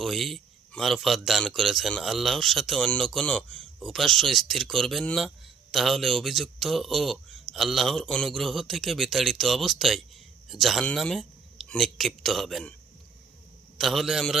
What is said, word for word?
ওই মারফাত দান করেছেন, আল্লাহর সাথে অন্য কোনো উপাস্য স্থির করবেন না, তাহলে অভিযুক্ত ও আল্লাহর অনুগ্রহ থেকে বিতাড়িত অবস্থায় জাহান্নামে নিক্ষিপ্ত হবেন। তাহলে আমরা